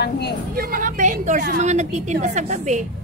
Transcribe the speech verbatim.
Yung mga vendors, yung mga nagtitinda sa gabi.